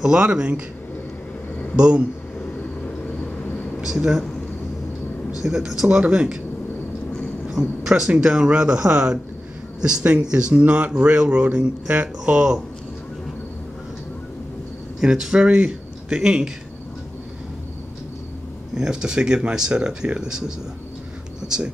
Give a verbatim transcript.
a lot of ink. Boom. See that? See that? That's a lot of ink. I'm pressing down rather hard. This thing is not railroading at all. And it's very, the ink, you have to forgive my setup here. This is a, let's see.